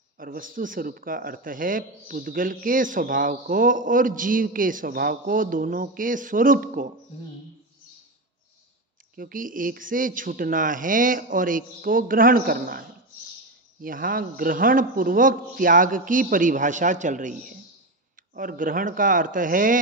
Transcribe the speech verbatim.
और वस्तु स्वरूप का अर्थ है पुद्गल के स्वभाव को और जीव के स्वभाव को, दोनों के स्वरूप को, क्योंकि एक से छूटना है और एक को ग्रहण करना है। यहाँ ग्रहण पूर्वक त्याग की परिभाषा चल रही है और ग्रहण का अर्थ है